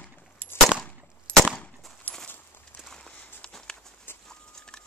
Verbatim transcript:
(no speech)